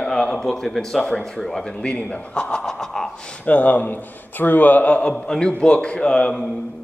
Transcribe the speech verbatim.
uh, a book they've been suffering through. I've been leading them um, through a, a, a new book um,